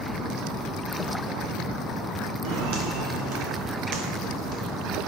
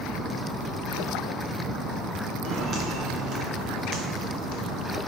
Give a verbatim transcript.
(no speech)